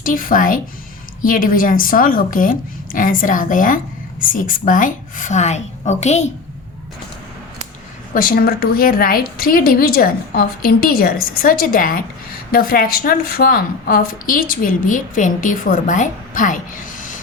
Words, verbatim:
Sixty five, ये division solve होके answer आ गया six by five. Okay, question number two है right three division of integers such that the fractional form of each will be twenty four by five.